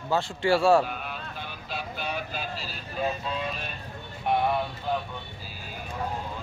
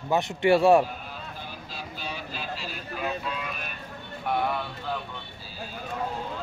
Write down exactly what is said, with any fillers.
বাষট্টি হাজার।